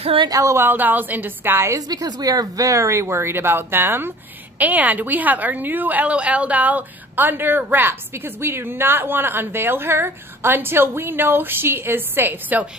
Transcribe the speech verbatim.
current LOL dolls in disguise because we are very worried about them. And we have our new LOL doll under wraps because we do not want to unveil her until we know she is safe. So